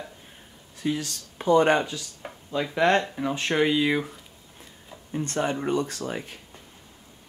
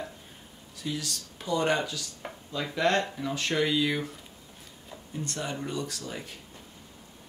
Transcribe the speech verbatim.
So you just pull it out just like that, and I'll show you inside what it looks like.